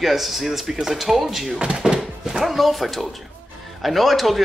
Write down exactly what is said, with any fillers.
you guys to see this because I told you, I don't know if I told you. I know I told you